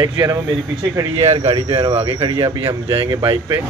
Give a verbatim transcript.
Bike जो है ना वो मेरी पीछे खड़ी है और गाड़ी जो है ना वो आगे खड़ी है। अभी हम जाएंगे बाइक पे।